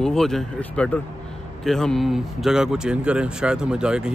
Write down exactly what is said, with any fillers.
move हो जाएं, it's better कि हम जगह को चेंज करें, शायद हमें जाके कहीं